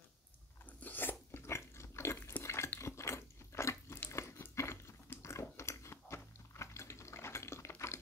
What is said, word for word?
(no speech)